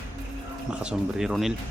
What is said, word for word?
Nakasombrero nil.